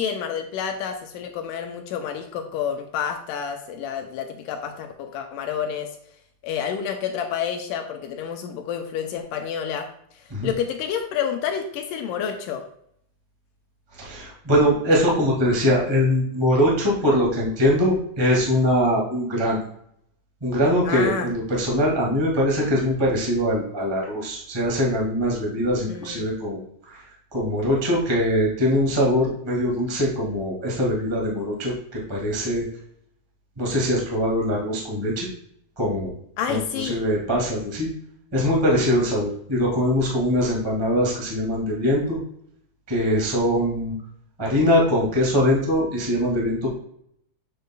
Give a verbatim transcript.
en Mar del Plata se suele comer mucho mariscos con pastas, la, la típica pasta con camarones, eh, alguna que otra paella, porque tenemos un poco de influencia española. Uh-huh. Lo que te quería preguntar es ¿qué es el morocho? Bueno, eso como te decía, el morocho, por lo que entiendo, es una, un grano. Un grano que ah. en lo personal a mí me parece que es muy parecido al, al arroz. Se hacen algunas bebidas inclusive con, con morocho que tiene un sabor medio dulce como esta bebida de morocho que parece, no sé si has probado el arroz con leche, con, Ay, con sí. inclusive pasas, ¿sí? Es muy parecido el sabor y lo comemos con unas empanadas que se llaman de viento, que son harina con queso adentro y se llaman de viento